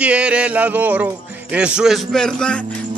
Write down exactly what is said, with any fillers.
quiere, la adoro, eso es verdad.